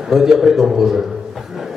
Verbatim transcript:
Но это я придумал уже.